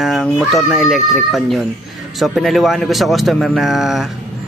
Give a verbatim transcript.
Ang motor na electric pan yun. So pinaliwanag ko sa customer na